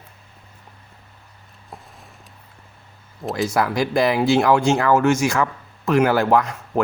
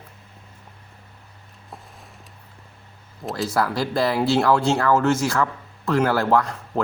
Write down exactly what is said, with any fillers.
โอ้ไอ้สามเพชรแดงยิงเอายิงเอาดูสิครับปืนอะไรวะ